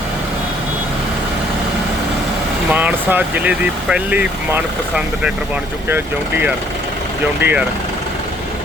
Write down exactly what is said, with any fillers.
ਮਾਨਸਾ ਜ਼ਿਲ੍ਹੇ ਦੀ ਪਹਿਲੀ ਮਨਪਸੰਦ ਟਰੈਕਟਰ ਬਣ ਚੁੱਕਿਆ ਜੌਨ ਡੀਅਰ ਜੌਨ ਡੀਅਰ